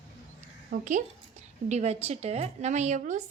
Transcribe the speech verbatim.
okay, இப்படி வச்சுட்டு நம்ம எவ்வளோ